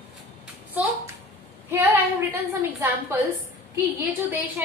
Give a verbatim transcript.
So here I have written some examples कि ये जो देश है